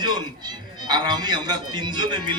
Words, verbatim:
আর আমি আমরা তিনজনে মিলে